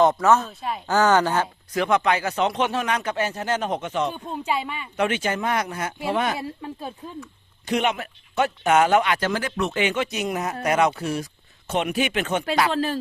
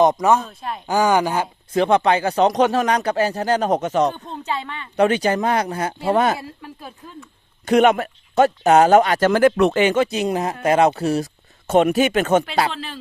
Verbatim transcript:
สอบเนาะใช่อ่านะครับเสือพาไปกับสองคนเท่านั้นกับแอนชาแนลนะหกกระสอบคือภูมิใจมากเราดีใจมากนะฮะเพราะว่ามันเกิดขึ้นคือเราก็อ่าเราอาจจะไม่ได้ปลูกเองก็จริงนะฮะแต่เราคือคนที่เป็นคนตัด